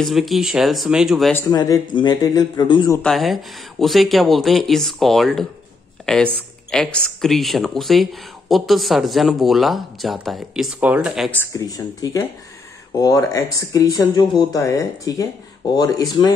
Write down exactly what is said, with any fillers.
इसमें की शेल्स में जो वेस्ट मटेरियल प्रोड्यूस होता है उसे क्या बोलते हैं, इज कॉल्ड एक्सक्रीशन, उसे उत्सर्जन बोला जाता है, इज कॉल्ड एक्सक्रीशन। ठीक है, और एक्सक्रीशन जो होता है, ठीक है, और इसमें